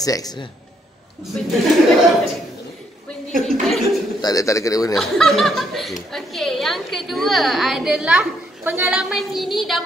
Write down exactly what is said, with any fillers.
Seks. Tak ada, tak ada kena-mena. Okey, yang kedua adalah pengalaman ini dapat